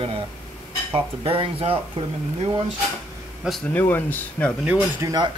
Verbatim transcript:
Gonna pop the bearings out, put them in the new ones. Unless the new ones, no, the new ones do not